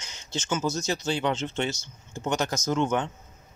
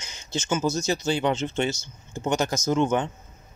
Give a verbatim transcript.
Też kompozycja tutaj warzyw to jest typowa taka surowa,